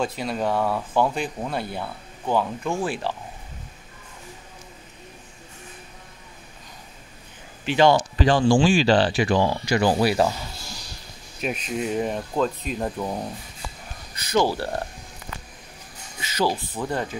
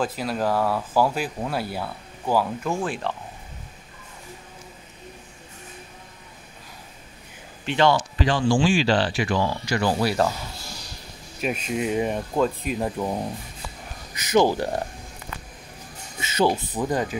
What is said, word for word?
过去那个黄飞鸿那一样，广州味道，比较比较浓郁的这种这种味道。这是过去那种寿的寿服的这